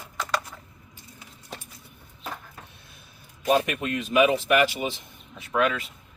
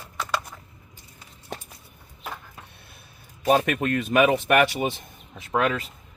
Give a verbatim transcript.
A lot of people use metal spatulas or spreaders.